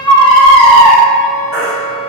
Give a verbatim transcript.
(no speech)